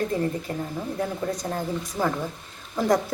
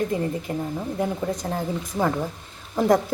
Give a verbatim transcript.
ಇದಕ್ಕೆ ನಾನು ಇದನ್ನು ಕೂಡ ಚೆನ್ನಾಗಿ ಮಿಕ್ಸ್ ಮಾಡುವ. ಒಂದು ಹತ್ತು